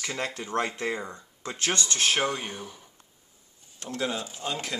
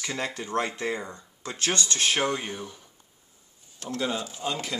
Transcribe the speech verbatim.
connected right there. But just to show you, I'm going to unconnect.